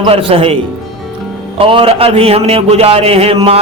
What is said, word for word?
वर्ष है और अभी हमने गुजारे हैं